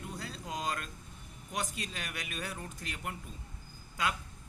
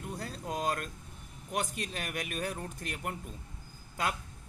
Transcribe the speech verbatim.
To है और cos की वैल्यू है रूट थ्री अपॉइंट टू। तो आप